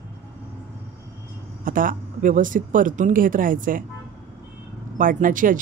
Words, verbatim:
आता व्यवस्थित परतून घेत राहायचं आहे. वाटणाची